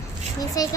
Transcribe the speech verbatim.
Nice